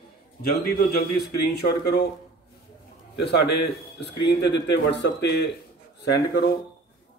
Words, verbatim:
जल्दी तो जल्दी स्क्रीनशॉट करो ते साडे स्क्रीन ते दिते व्हाट्सएप ते सेंड करो